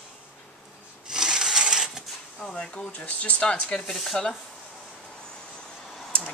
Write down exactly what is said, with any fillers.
Oh, they're gorgeous. Just starting to get a bit of colour.